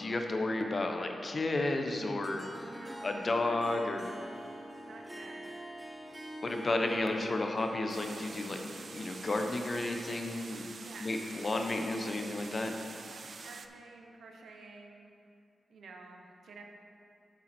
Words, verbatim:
Do you have to worry about like kids or a dog, or what about any other sort of hobbies? Like, do you do like, you know, gardening or anything? Ma- lawn maintenance, anything like that? Gardening, crocheting, you know,